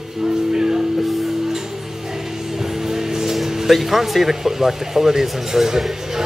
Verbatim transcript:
But you can't see the like the quality isn't very good.